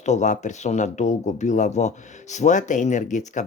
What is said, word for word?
ova persona dolgo bila vo, svoja ta energetska